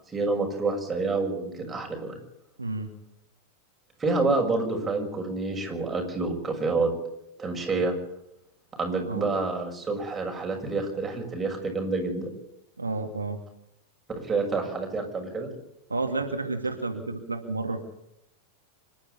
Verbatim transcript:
سينا مطروح زيها ويمكن أحلى كمان. إمم. فيها بقى برضه فاهم كورنيش وأكل وكافيهات تمشية. عندك بقى الصبح رحلات اليخت، رحلة اليخت جامدة جدا. آه، آه. طلعت رحلات يخت قبل كده؟ آه، طلعت رحلة يخت قبل كده مرّة.